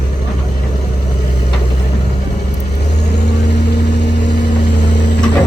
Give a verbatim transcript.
(no speech)